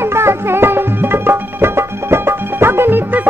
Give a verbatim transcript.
अगली